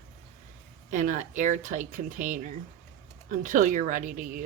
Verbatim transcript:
in an airtight container until you're ready to use.